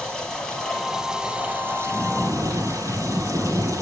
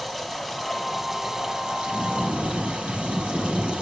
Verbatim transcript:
(no speech)